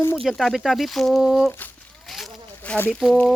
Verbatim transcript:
Mumu dyan, tabi-tabi po. Tabi po.